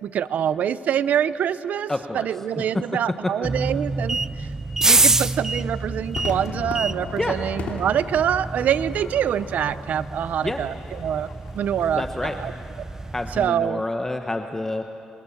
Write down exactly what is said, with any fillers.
We could always say Merry Christmas, but it really is about holidays, and we could put something representing Kwanzaa and representing yeah. Hanukkah. They they do, in fact, have a Hanukkah, yeah. you know, a menorah. That's right. Have so, the menorah, have the